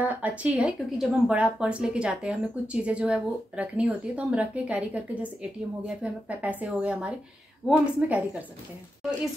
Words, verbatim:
अच्छी है क्योंकि जब हम बड़ा पर्स लेके जाते हैं, हमें कुछ चीज़ें जो है वो रखनी होती है, तो हम रख के कैरी करके, जैसे एटीएम हो गया, फिर हमें पैसे हो गए हमारे, वो हम इसमें कैरी कर सकते हैं। तो इस